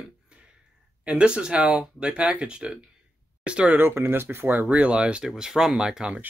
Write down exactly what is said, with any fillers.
And this is how they packaged it. I started opening this before I realized it was from My Comic